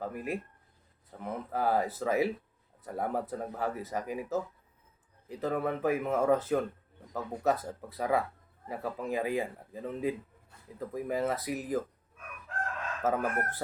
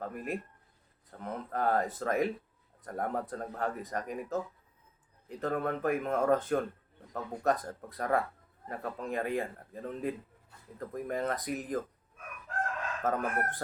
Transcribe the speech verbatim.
family sa Mount uh, Israel. At salamat sa nagbahagi sa akin ito. Ito naman po yung mga orasyon ng pagbukas at pagsara ng kapangyarihan. At ganoon din, ito po yung mga silyo para mabuksan